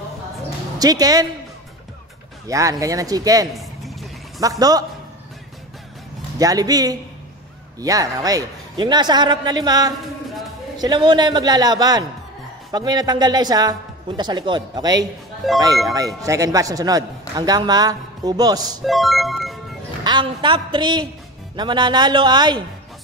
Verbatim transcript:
Chicken. Yan, ganyan ang chicken. McDo. Jollibee. Yan, okay. Yung nasa harap na lima, sila muna yung maglalaban. Pag may natanggal na isa, punta sa likod. Okay? Okay, okay. Second batch ng sunod. Hanggang maubos. Ang top three na mananalo ay